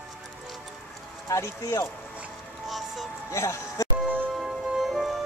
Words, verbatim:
How do you feel? Awesome. Yeah.